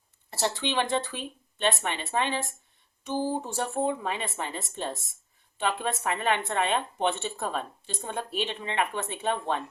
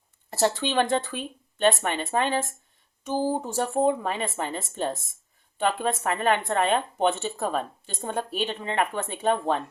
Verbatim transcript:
अच्छा three one ज़ा three plus minus minus, to to ज़ा फोर माइनस माइनस प्लस, तो आपके पास फाइनल आंसर आया पॉजिटिव का वन, तो इसका मतलब ए डिटरमिनेंट आपके पास निकला वन।